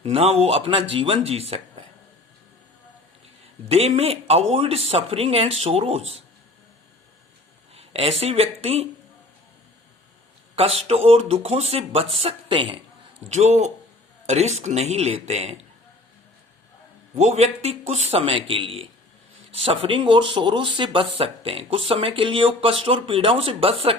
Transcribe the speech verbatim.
ना वो अपना जीवन जी सकता है। दे मे अवॉइड सफरिंग एंड सोरोज, ऐसे व्यक्ति कष्ट और दुखों से बच सकते हैं जो रिस्क नहीं लेते हैं। वो व्यक्ति कुछ समय के लिए सफरिंग और सोरोज से बच सकते हैं, कुछ समय के लिए वो कष्ट और पीड़ाओं से बच सकते हैं।